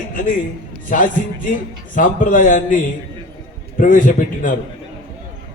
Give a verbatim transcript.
అని శాసించి సాంప్రదాయాన్ని ప్రవేశపెట్టినారు.